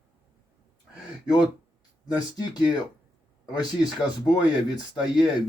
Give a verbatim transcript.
І от настільки російська зброя відстає